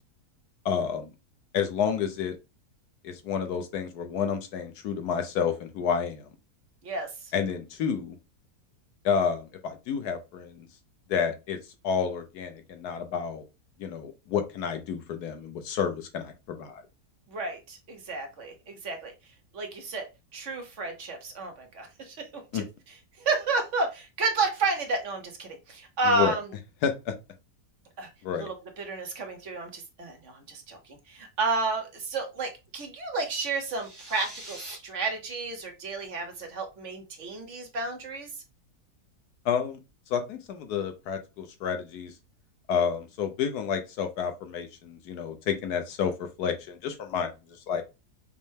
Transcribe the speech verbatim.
Um, as long as it is one of those things where one, I'm staying true to myself and who I am, Yes. and then two, um, if I do have friends, that it's all organic and not about, you know, what can I do for them and what service can I provide. Right. Exactly. Exactly. Like you said, true friendships. Oh my gosh. Just- Good luck finding that. No, I'm just kidding. Right. Um, uh, a Right. little bit of bitterness coming through. I'm just uh, no, I'm just joking. Uh, so like, can you like share some practical strategies or daily habits that help maintain these boundaries? Um, so I think some of the practical strategies, um, so big on like self affirmations, you know, taking that self reflection, just reminding, just like